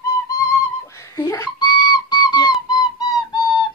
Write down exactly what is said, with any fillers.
(no speech)